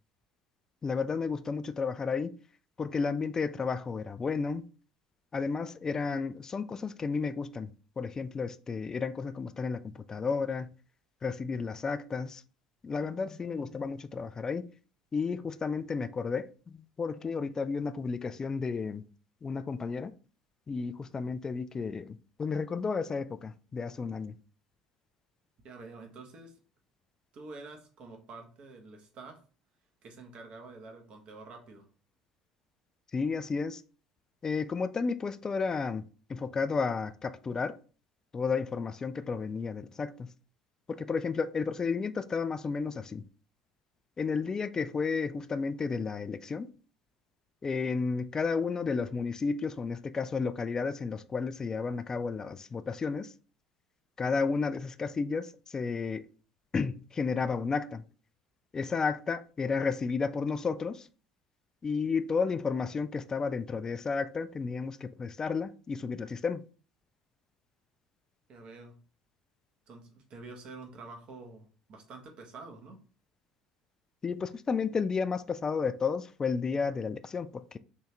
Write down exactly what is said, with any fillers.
La verdad me gustó mucho trabajar ahí porque el ambiente de trabajo era bueno. Además, eran, son cosas que a mí me gustan. Por ejemplo, este, eran cosas como estar en la computadora, recibir las actas. La verdad sí me gustaba mucho trabajar ahí. Y justamente me acordé porque ahorita vi una publicación de una compañera y justamente vi que, pues me recordó a esa época de hace un año. Ya veo, entonces tú eras como parte del staff que se encargaba de dar el conteo rápido. Sí, así es. Eh, como tal, mi puesto era enfocado a capturar toda la información que provenía de las actas. Porque, por ejemplo, el procedimiento estaba más o menos así. En el día que fue justamente de la elección, en cada uno de los municipios, o en este caso localidades en los cuales se llevaban a cabo las votaciones, cada una de esas casillas se generaba un acta. Esa acta era recibida por nosotros y toda la información que estaba dentro de esa acta teníamos que procesarla y subirla al sistema. Ya veo. Entonces debió ser un trabajo bastante pesado, ¿no? Y pues justamente el día más pesado de todos fue el día de la elección, porque